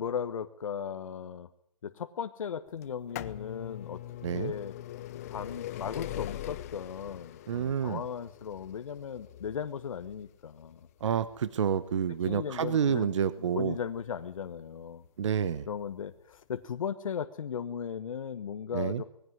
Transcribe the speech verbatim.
뭐라 그럴까. 이제 첫 번째 같은 경우에는 네. 어떻게 방 막을 수 없었던 좀 음. 당황스러움. 왜냐면 내 잘못은 아니니까. 아 그쵸. 그 왜냐면 해킹이 된 카드 거는 본인 문제였고. 잘못이 아니잖아요. 네. 그런 건데 근데 두 번째 같은 경우에는 뭔가 네. 좀